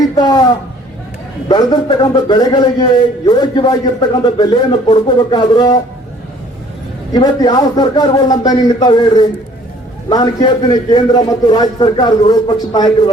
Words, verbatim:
ರೈತ ಬೆಳೆದಿರ್ತಕ್ಕಂಥ ಬೆಳೆಗಳಿಗೆ ಯೋಗ್ಯವಾಗಿರ್ತಕ್ಕಂಥ ಬೆಲೆಯನ್ನು ಪಡ್ಕೋಬೇಕಾದ್ರೆ ಇವತ್ತು ಯಾವ ಸರ್ಕಾರಗಳು ನಮ್ಮ ಬೆನ್ನಿಗೆ ನಿಂತಾವೆ ಹೇಳ್ರಿ? ನಾನು ಕೇಳ್ತೀನಿ ಕೇಂದ್ರ ಮತ್ತು ರಾಜ್ಯ ಸರ್ಕಾರದ ವಿರೋಧ ಪಕ್ಷ ನಾಯಕರು